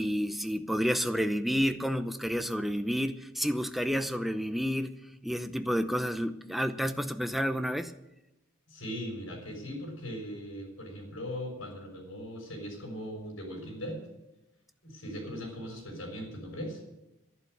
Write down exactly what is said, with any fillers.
y si podría sobrevivir, cómo buscaría sobrevivir, si buscaría sobrevivir y ese tipo de cosas. ¿Al- ¿Te has puesto a pensar alguna vez? Sí, mira que sí, porque, por ejemplo, cuando nos vemos series como The Walking Dead, sí se cruzan como sus pensamientos, ¿no crees?